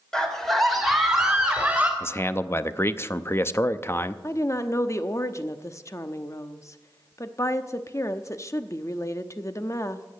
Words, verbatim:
Was handled by the Greeks from prehistoric time. I do not know the origin of this charming rose, but by its appearance it should be related to the damath.